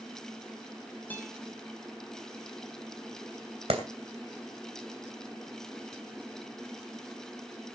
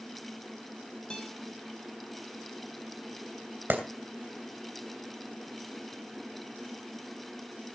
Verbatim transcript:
(no speech)